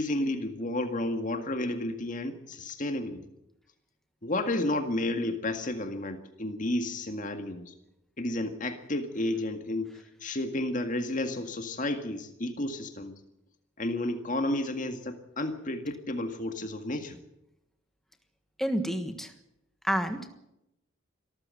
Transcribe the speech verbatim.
increasingly revolve around water availability and sustainability. Water is not merely a passive element in these scenarios. It is an active agent in shaping the resilience of societies, ecosystems, and even economies against the unpredictable forces of nature. Indeed. And